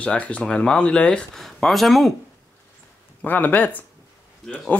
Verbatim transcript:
Dus eigenlijk is het nog helemaal niet leeg. Maar we zijn moe. We gaan naar bed. Yes. Of